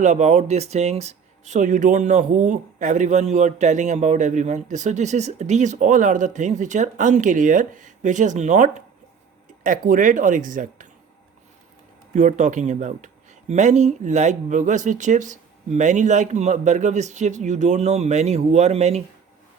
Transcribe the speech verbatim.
about these things, so you don't know who everyone you are telling about everyone. So this is these all are the things which are unclear, which is not accurate or exact you are talking about. Many like burgers with chips, many like burger with chips, you don't know many who are many.